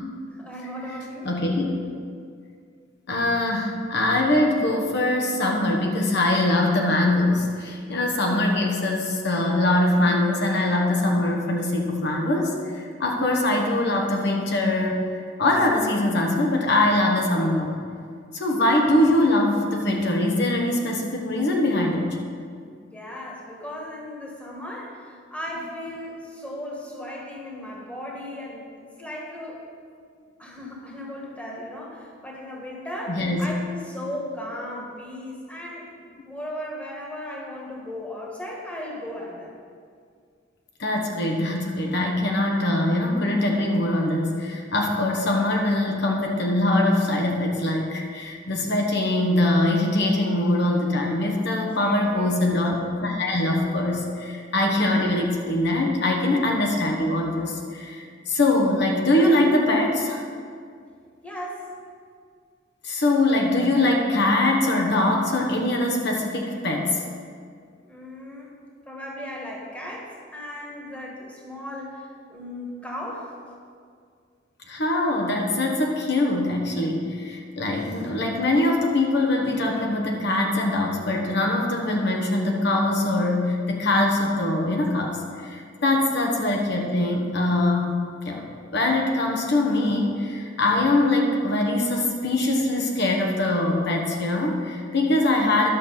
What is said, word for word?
Okay. Uh, I would go for summer because I love the mangoes. You know, summer gives us a lot of mangoes, and I love the summer for the sake of mangoes. Of course, I do love the winter, all the other seasons as well, but I love the summer. So, why do you love the winter? Is there any specific reason behind it? Yes, because in the summer I feel so sweating in my body, and it's like uh, unable to tell, you know. But in the winter, Yes. I feel so calm, peace, and moreover, whenever I want to go outside, I'll go at them. That's great. That's great. I cannot, uh, you know, couldn't agree more on this. Of course, summer will come with a lot of side effects like the sweating, the irritating mood all the time. If the power goes and all, the hell, of course, I cannot even explain that. I can understand you on this. So, like, do you like the pets? Yes, So, like, do you like cats or dogs or any other specific pets? mm, probably I like cats and that small mm, cow. How? That's that's so cute, actually. Like, like many of the people will be talking about the cats and dogs, but none of them will mention the cows or the calves of the you know cows. That's that's very cute thing. Uh, yeah. When it comes to me, I am like very suspiciously scared of the pets, you know, because I had